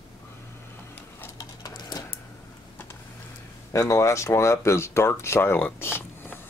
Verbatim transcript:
And the last one up is Dark Silence.